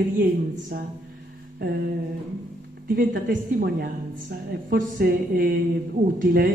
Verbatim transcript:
L'esperienza eh, diventa testimonianza, e forse è utile